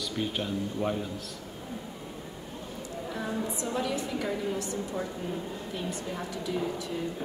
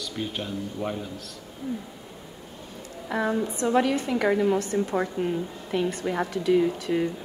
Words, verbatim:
speech and violence. Um, so what do you think are the most important things we have to do to